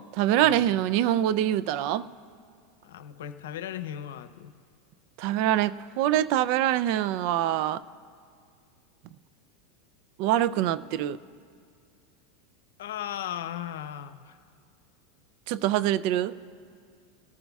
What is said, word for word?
食べられへんを日本語で言うたら、あ、もうこれ食べられへんわ。食べられこれ食べられへんわ。悪くなってる。ああ、ちょっと外れてる。